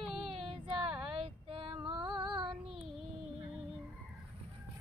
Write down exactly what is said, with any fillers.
যায় তেমনি